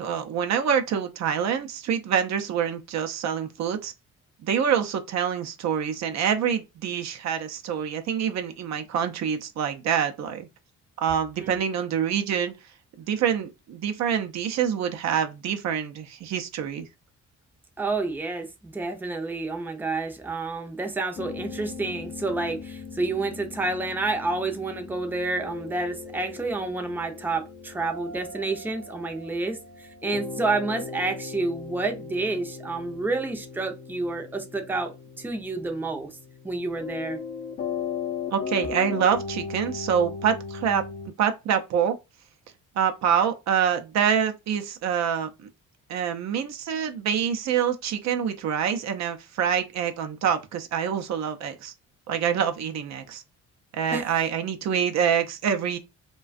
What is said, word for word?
Uh, when I went to Thailand, street vendors weren't just selling foods, they were also telling stories, and every dish had a story. I think even in my country, it's like that. Like, um, depending on the region, different different dishes would have different history. Oh yes, definitely. Oh my gosh. Um that sounds so interesting. So like so you went to Thailand. I always want to go there. Um that is actually on one of my top travel destinations on my list. And so I must ask you, what dish um really struck you or, or stuck out to you the most when you were there? Okay, I love chicken, so pat crap pat crapo uh, pao. Uh, that is uh, uh, minced basil chicken with rice and a fried egg on top. Because I also love eggs. Like I love eating eggs. Uh, I I need to eat eggs every